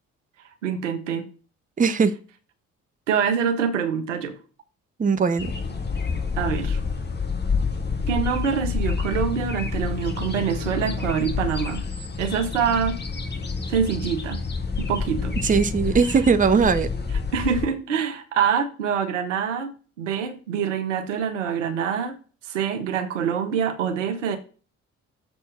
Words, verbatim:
Lo intenté. Te voy a hacer otra pregunta yo. Bueno, A ver, ¿qué nombre recibió Colombia durante la unión con Venezuela, Ecuador y Panamá? Esa está sencillita, un poquito. sí, sí, vamos a ver. A, Nueva Granada. B, Virreinato de la Nueva Granada. C, Gran Colombia. O D, Fede-